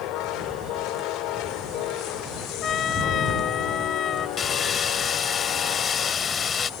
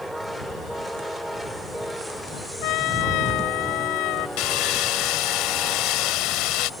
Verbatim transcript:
(no speech)